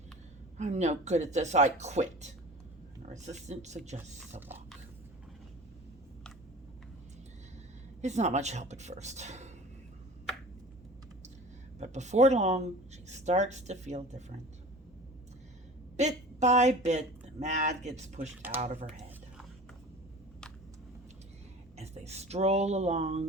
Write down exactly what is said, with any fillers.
I'm no good at this. I quit. Our assistant suggests a walk. It's not much help at first. But before long, she starts to feel different. Bit by bit, Mad gets pushed out of her head. As they stroll along